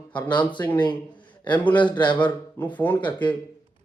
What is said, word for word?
ਹਰਨਾਮ ਸਿੰਘ ਨੇ ambulance driver ਨੂੰ phone ਕਰਕੇ